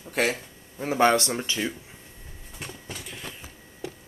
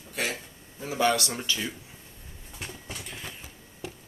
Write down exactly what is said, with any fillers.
Okay, and the BIOS number two.